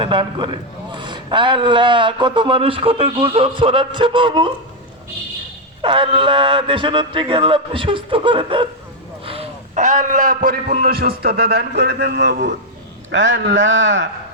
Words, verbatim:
দান করে। আল্লাহ কত মানুষ কত গুজব ছড়াচ্ছে বাবু, আল্লাহ দেশনেত্রীকে আল্লাহ আপনি সুস্থ করে দেন, আল্লাহ পরিপূর্ণ সুস্থতা দান করে দেন বাবু। আল্লাহ